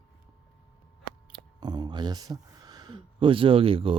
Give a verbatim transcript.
어, 가졌어? 그, 저기, 그,